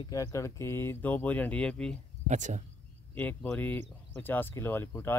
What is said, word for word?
एक एकड़ की दो बोरियां डी ए पी, अच्छा, एक बोरी पचास किलो वाली पोटाश।